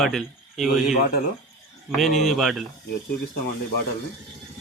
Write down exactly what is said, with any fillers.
Bottle, ఈ బాటలు main ఇది బాటిల్ చూపిస్తామండి. బాటిల్ని